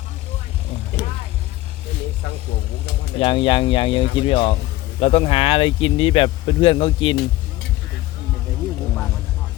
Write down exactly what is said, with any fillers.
ยังยังยังยังกินไม่ออกเราต้องหาอะไรกินที่แบบเพื่อนๆเขากิน